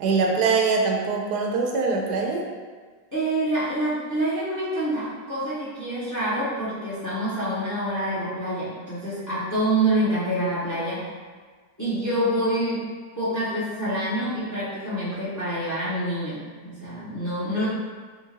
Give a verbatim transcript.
En la playa tampoco, ¿no te gusta ir a la playa? Eh, la, la playa no me encanta, cosa que aquí es raro porque estamos a una hora de la playa. Entonces a todo el mundo le encanta ir a la playa y yo voy pocas veces al año y prácticamente para llevar a mi niño. O sea, no, no.